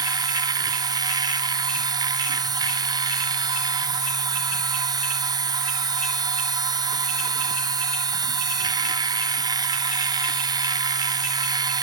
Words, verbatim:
(no speech)